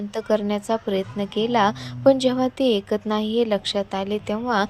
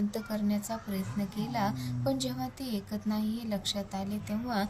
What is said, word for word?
शांत करण्याचा प्रयत्न केला, पण जेव्हा ती ऐकत नाही हे लक्षात आले तेव्हा